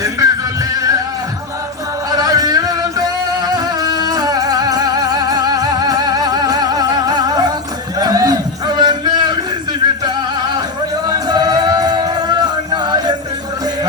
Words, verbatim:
என்று சொல்லி